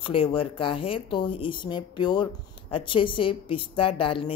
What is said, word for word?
flavour का है, तो इसमें प्योर अच्छे से पिस्ता डालने